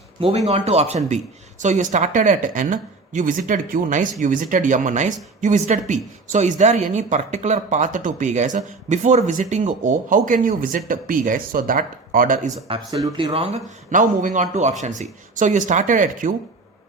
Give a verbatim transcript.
Moving on to option B. So you started at N, you visited Q, nice, you visited M, nice, you visited P. So is there any particular path to P, guys? Before visiting O, how can you visit P, guys? So that order is absolutely wrong. Now moving on to option C. So you started at Q,